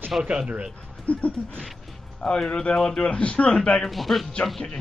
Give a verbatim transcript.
Chuck under it. I don't even know what the hell I'm doing. I'm just running back and forth, jump kicking.